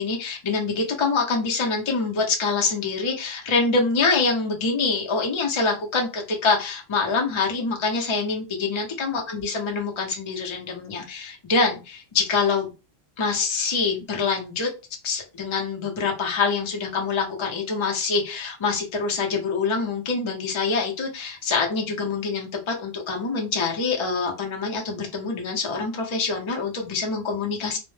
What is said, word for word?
Ini, dengan begitu kamu akan bisa nanti membuat skala sendiri, randomnya yang begini, "Oh ini yang saya lakukan ketika malam hari makanya saya mimpi." Jadi nanti kamu akan bisa menemukan sendiri randomnya. Dan jikalau masih berlanjut s dengan beberapa hal yang sudah kamu lakukan itu masih masih terus saja berulang, mungkin bagi saya itu saatnya juga mungkin yang tepat untuk kamu mencari, eee, apa namanya, atau bertemu dengan seorang profesional untuk bisa mengkomunikasikan